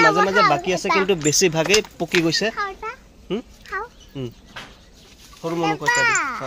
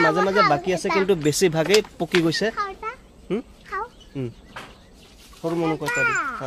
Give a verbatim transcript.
মাঝে মাঝে বাকি আছে কিন্তু বেছি ভাগে পকি গৈছে হুম হুম সৰু মনো কয়টা